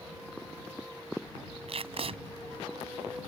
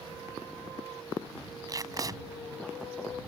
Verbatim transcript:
(no speech)